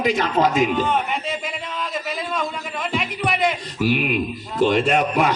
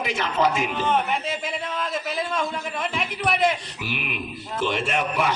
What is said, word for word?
Apa din? Oh, nanti pelenawa ke pelenawa ulang ke doa nak gitu ada. Hmm, kau ada apa?